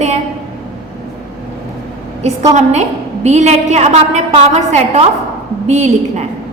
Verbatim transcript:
हैं। इसको हमने बी लेट किया। अब आपने पावर सेट ऑफ बी लिखना है।